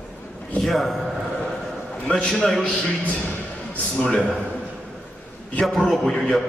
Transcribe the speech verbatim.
Я начинаю жить с нуля. Я пробую, я